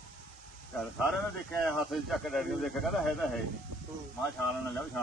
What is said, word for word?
ਸਾਰਿਆਂ ਨੇ ਦੇਖਿਆ ਹੱਥ ਚੱਕ ਡੈਡੀ ਨੂੰ ਦੇਖਿਆ ਕਹਿੰਦਾ ਹੈ ਤਾਂ ਹੈ ਨਹੀਂ ਮਾਂ ਛਾਲ ਨਾਲ ਲਿਆ